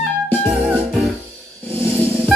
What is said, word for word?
(no speech)